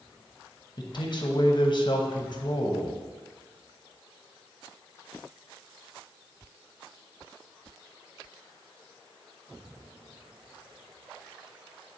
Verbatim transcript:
It takes away their self-control.